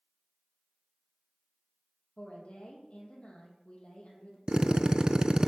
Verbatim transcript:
For a day and a night we lay under the